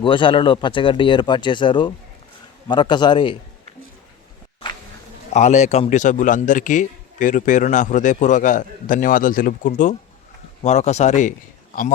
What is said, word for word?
గోశాలలో పచ్చగడ్డి ఏర్పాటు చేశారు. మరొకసారి ఆలయ కమిటీ సభ్యులందరికీ పేరు పేరున హృదయపూర్వక ధన్యవాదాలు తెలుపుకుంటూ మరొకసారి